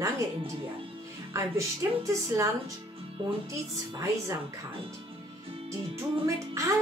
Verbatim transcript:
lange in dir. Ein bestimmtes Land und die Zweisamkeit, die du mit all